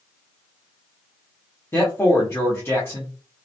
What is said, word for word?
Step forward, George Jackson.